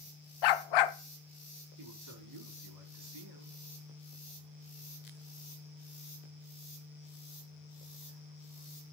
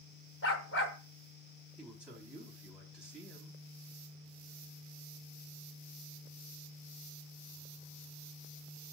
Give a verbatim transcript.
He will tell you if you like to see him.